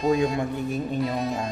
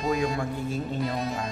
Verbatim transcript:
po yung magiging inyong uh,